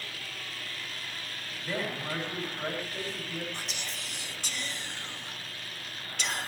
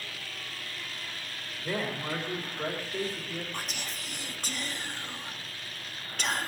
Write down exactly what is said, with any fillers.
Yeah, Marjorie, Brett, Stacy, whatever you do, don't